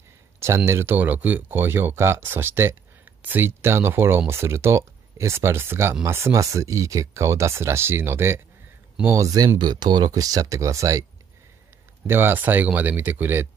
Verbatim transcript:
チャンネル登録、高評価、そしてツイッターのフォローもするとエスパルスがますますいい結果を出すらしいので、もう全部登録しちゃってください。では最後まで見てくれ